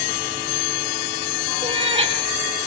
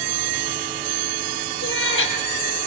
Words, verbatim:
(no speech)